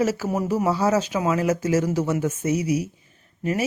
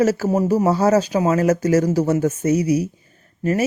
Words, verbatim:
நாட்களுக்கு முன்பு மகாராஷ்டிரா மாநிலத்திலிருந்து வந்த செய்தி நினை